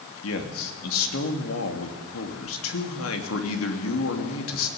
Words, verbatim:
Yes, a stone wall with pillars too high for either you or me to